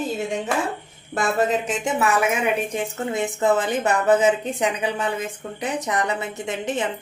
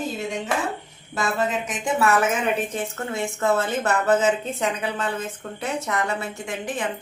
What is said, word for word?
ఈ విధంగా బాబా గారికి అయితే మాలగా రెడీ చేసుకుని వేసుకోవాలి. బాబా గారికి శనగల మాల వేసుకుంటే చాలా మంచిదండి.